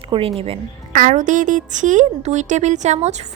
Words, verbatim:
করে নেবেন। আরও দিয়ে দিচ্ছি দুই টেবিল চামচ